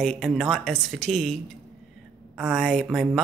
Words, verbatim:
I am not as fatigued. I, my